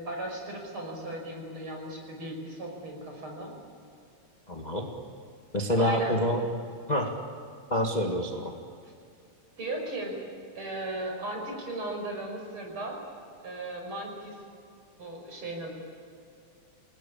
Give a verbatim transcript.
Araştırıp sana söyleyeyim bunu, yanlış bir bilgi sokmayayım kafana. Tamam. Mesela o Aynen. zaman... Ha, sen söyle o zaman. Diyor ki e, Antik Yunan'da ve Mısır'da e, mantis, bu şeyin adı,